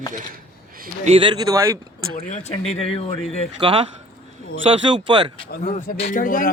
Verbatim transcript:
इधर की तो भाई चंडी देवी और इधर कहाँ सबसे ऊपर